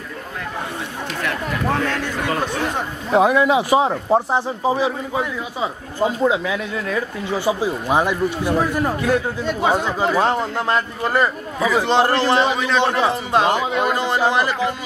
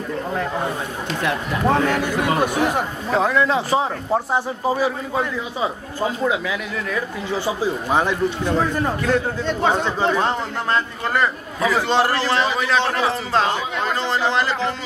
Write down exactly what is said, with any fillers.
होइन होइन सर प्रशासन तपाईँहरू पनि गल्ती छ सर सम्पूर्ण म्यानेजमेन्ट हेड तिनजो सबै हो उहाँलाई लुज किन गर्नु किन यत्रो दिन उहाँभन्दा माथिकोले